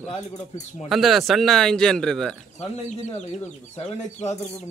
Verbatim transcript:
trolley ಕೂಡ fix ಮಾಡಿ ಅಂದ್ರೆ ಸಣ್ಣ ಇಂಜಿನ್ ರೀ ಇದು ಸಣ್ಣ ಇಂಜಿನ್ ಅಲ್ಲ ಇದು ಸೆವೆನ್ ಎಚ್ ಆದ್ರೂ